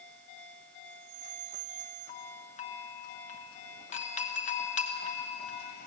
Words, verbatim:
(no speech)